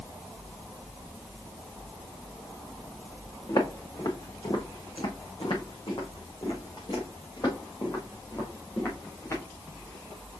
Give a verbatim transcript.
(no speech)